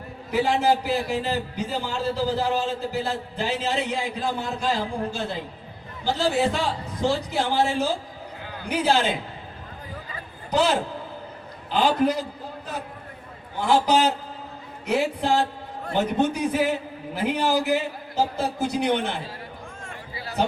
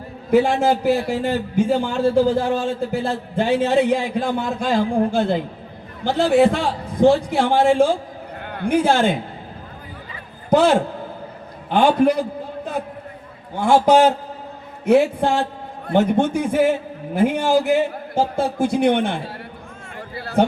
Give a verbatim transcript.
પેલા ને કહીને બીजे मार दे तो बाजार वाले तो पहला जाए नहीं, अरे ये अकेला मार खाए हम होगा जाए, मतलब ऐसा सोच के हमारे लोग नहीं जा रहे हैं। पर आप लोग जब तक वहां पर एक साथ मजबूती से नहीं आओगे तब तक कुछ नहीं होना है।